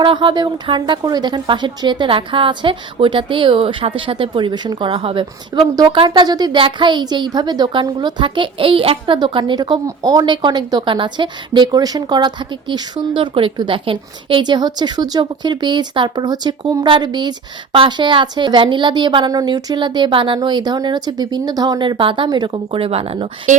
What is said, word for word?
করা হবে এবং ঠান্ডা করে দেখেন পাশের ট্রেতে রাখা আছে, ওইটাতে সাথে সাথে পরিবেশন করা হবে। এবং দোকানটা যদি দেখাই যে এইভাবে দোকানগুলো থাকে, এই একটা দোকান এরকম অনেক অনেক দোকান আছে, ডেকোরেশন করা থাকে কি সুন্দর করে, একটু দেখেন। এই যে হচ্ছে সূর্যমুখীর বীজ, তারপর হচ্ছে কুমড়ার বীজ, পাশে আছে ভ্যানিলা দিয়ে বানানো, নিউট্রেলা দিয়ে বানানো, এই ধরনের হচ্ছে বিভিন্ন ধরনের বাদাম এরকম করে বানানো।